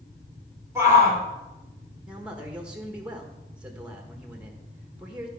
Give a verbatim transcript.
"Now, mother, you'll soon be well," said the lad when he went in, "for here